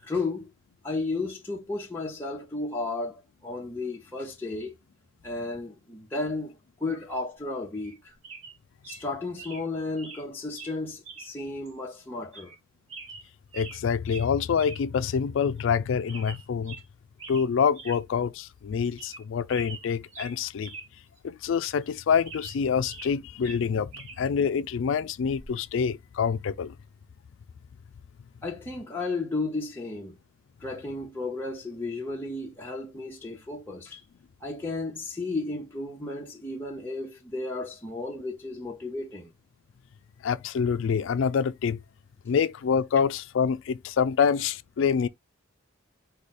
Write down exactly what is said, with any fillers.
True, I used to push myself too hard on the first day and then quit after a week. Starting small and consistent seem much smarter. Exactly. Also, I keep a simple tracker in my phone to log workouts, meals, water intake, and sleep. It's uh, satisfying to see a streak building up, and uh, it reminds me to stay accountable. I think I'll do the same. Tracking progress visually help me stay focused. I can see improvements even if they are small, which is motivating. Absolutely. Another tip: make workouts fun. It sometimes play me.